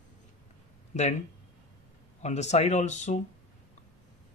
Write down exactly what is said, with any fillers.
Then on the side also